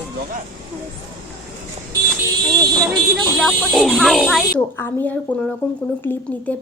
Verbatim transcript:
তো আমি আর কোনো রকম কোনো ক্লিপ নিতে